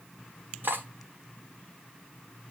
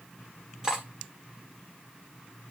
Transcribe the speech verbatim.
(no speech)